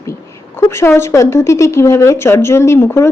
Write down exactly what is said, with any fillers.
খুব সহজ পদ্ধতিতে কিভাবে চটজলদি মুখরোচক